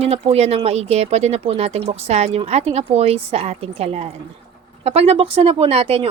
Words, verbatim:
Nyo na po yan ng maigi, pwede na po natin buksan yung ating apoy sa ating kalan. Kapag nabuksan na po natin yung